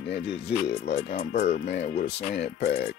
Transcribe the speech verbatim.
Then just zip like I'm Birdman with a sand pack.